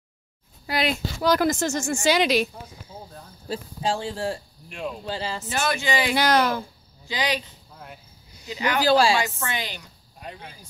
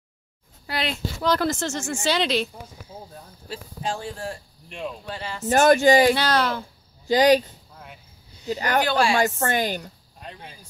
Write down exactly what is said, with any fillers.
Ready? Welcome to Sisters Insanity. With Ellie the no. wet ass. No, Jake. No. Jake. Alright. Get Move out of my frame. I read